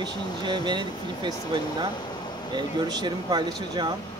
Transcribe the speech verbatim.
beşinci Venedik Film Festivali'nden e, görüşlerimi paylaşacağım.